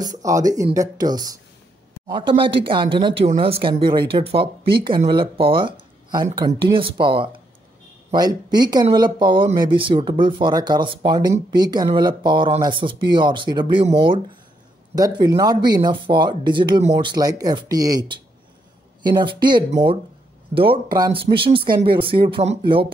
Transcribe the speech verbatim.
are the inductors. Automatic antenna tuners can be rated for peak envelope power and continuous power. While peak envelope power may be suitable for a corresponding peak envelope power on S S P or C W mode, that will not be enough for digital modes like F T eight. In F T eight mode, though transmissions can be received from low